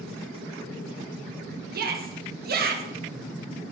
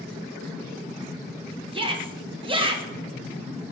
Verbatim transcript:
Yes! Yes!